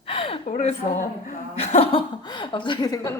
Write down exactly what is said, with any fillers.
모르겠어. 갑자기 생각